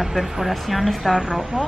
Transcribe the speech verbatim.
La perforación está rojo.